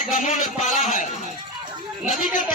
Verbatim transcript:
गमों में पाला है। नदी के